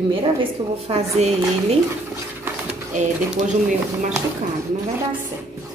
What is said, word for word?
Primeira vez que eu vou fazer ele é, depois do meu do machucado, mas vai dar certo.